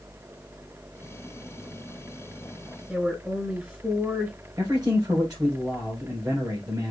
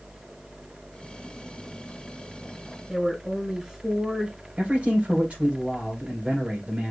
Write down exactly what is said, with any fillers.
There were only four. Everything for which we love and venerate the man